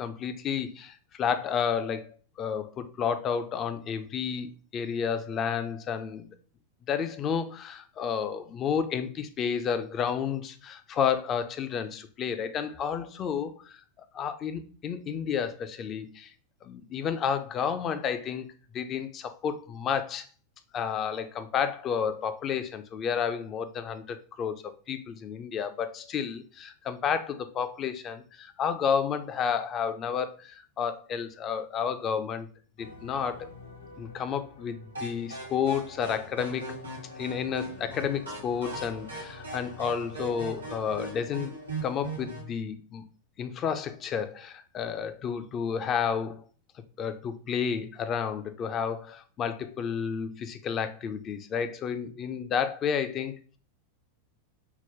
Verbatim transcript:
completely flat, uh, like uh, put plot out on every areas lands, and there is no uh, more empty space or grounds for uh, children to play, right? And also uh, in in India especially, um, even our government, I think, didn't support much, uh, like compared to our population. So we are having more than one hundred crores of peoples in India, but still, compared to the population, our government ha- have never, or else our, our government did not come up with the sports or academic, in, in a academic sports, and and also uh, doesn't come up with the mm, infrastructure uh, to to have uh, to play around, to have multiple physical activities, right? So in in that way, I think